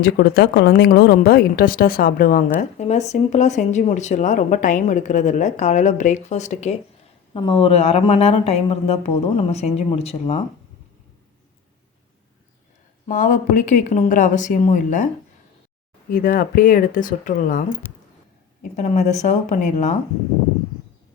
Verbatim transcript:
செஞ்சு கொடுத்தா குழந்தைங்களும் ரொம்ப இன்ட்ரெஸ்ட்டாக சாப்பிடுவாங்க. இதே மாதிரி சிம்பிளாக செஞ்சு முடிச்சிடலாம், ரொம்ப டைம் எடுக்கிறது இல்லை. காலையில் பிரேக்ஃபாஸ்ட்டுக்கே நம்ம ஒரு அரை மணி நேரம் டைம் இருந்தால் போதும், நம்ம செஞ்சு முடிச்சிடலாம். மாவை புளிக்க வைக்கணுங்கிற அவசியமும் இல்லை, இதை அப்படியே எடுத்து சுட்டுடலாம். இப்போ நம்ம இதை சர்வ் பண்ணிடலாம்.